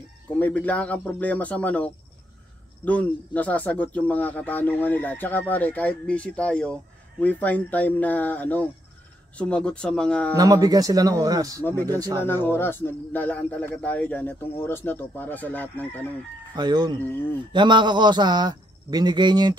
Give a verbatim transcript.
Kung may bigla kang problema sa manok, dun nasasagot yung mga katanungan nila. Tsaka pare, kahit busy tayo, we find time na ano, sumagot sa mga na mabigyan sila ng oras. Mabigyan sila ng oras. Naglalaan talaga tayo dyan. Itong oras na to para sa lahat ng tanong. Ayun. Mm-hmm. Yan mga kakosa, binigay niyo yung